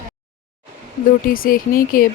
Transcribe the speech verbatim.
रोटी सेकने के